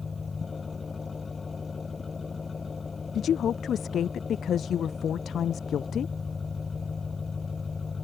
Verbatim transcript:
Did you hope to escape it because you were four times guilty?